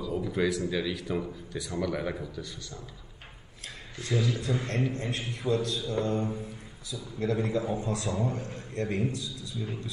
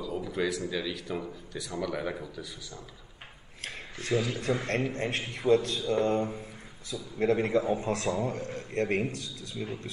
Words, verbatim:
oben gewesen in der Richtung, das haben wir leider Gottes versammelt. Sie haben, Sie haben ein, ein Stichwort äh, so mehr oder weniger en passant erwähnt, das mir